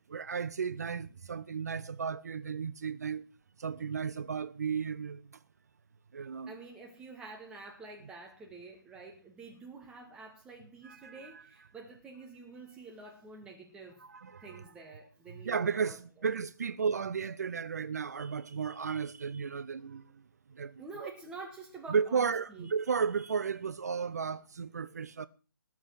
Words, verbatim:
where I'd say nice something nice about you, and then you'd say nice, something nice about me, and then, you I know. mean, if you had an app like that today, right? They do have apps like these today, but the thing is, you will see a lot more negative things there than you Yeah, will because find. because people on the internet right now are much more honest than you know than than No, before. it's not just about Before honesty. before before it was all about superficial.